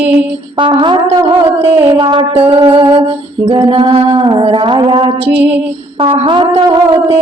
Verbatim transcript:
पाहत होते वाट, गणरायाची पाहत होते